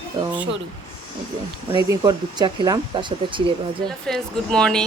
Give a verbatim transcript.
তো অনেকদিন পর দুধ চা খেলাম, তার সাথে চিড়ে ভাজা। Friends, good morning.